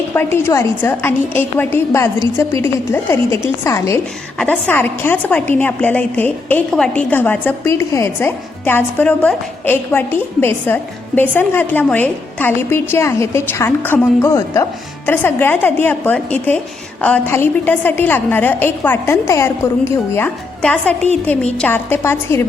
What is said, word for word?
एक वाटी ज्वारीचं आणि एक वाटी बाजरीचं पीठ घेतलं तरी देखील चालेल। आता सारख्याच वाटीने आपल्याला इथे एक वाटी गव्हाचं पीठ घ्यायचं आहे, त्याचबरोबर एक वाटी बेसन। बेसन घातल्यामुळे थालीपीठ जे आहे ते छान खमंग होतं। तर सगळ्यात आधी आपण इथे थालीपीठासाठी लागणारं एक वाटण तयार करून घेऊया। त्यासाठी इथे मी चार ते पाच हिरव्या